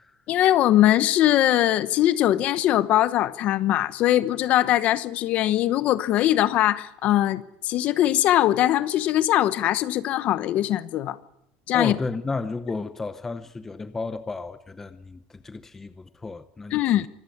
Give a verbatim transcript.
因为我们是，其实酒店是有包早餐嘛，所以不知道大家是不是愿意。如果可以的话，呃，其实可以下午带他们去吃个下午茶，是不是更好的一个选择？这样哦，也，对，那如果早餐是酒店包的话，我觉得你的这个提议不错，那就提嗯。